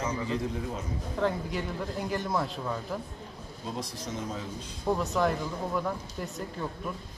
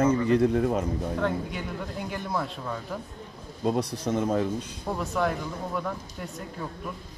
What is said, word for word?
Herhangi bir gelirleri var mıydı? Herhangi bir gelirleri, engelli maaşı vardı. Babası sanırım ayrılmış. Babası ayrıldı. Babadan destek yoktu.